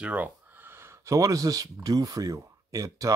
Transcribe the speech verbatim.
Zero. So what does this do for you? It